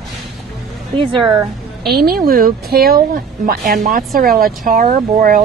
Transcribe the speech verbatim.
These are Amy Lou kale and mozzarella char broiled